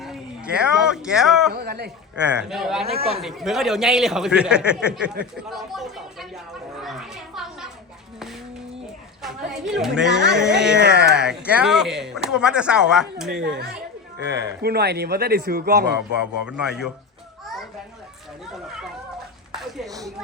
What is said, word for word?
แก้วแก้วเออในกล่องดิเมื่อก็เดี๋ยวไงเลยเหรอคุณพี่นี่แก้วมันคือมันจะเศร้าปะนี่เออผู้หน่อยนี่มันจะได้ซื้อกล้องบ่บ่บ่มันหน่อยอยู่